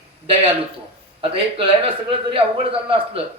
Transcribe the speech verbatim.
दयालुत्व. आता हे कळायला सगळं जरी अवघड झालं असलं